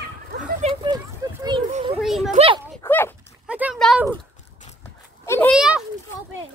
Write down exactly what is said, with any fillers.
What's the difference between cream and... Quick, quick! I don't know. In here?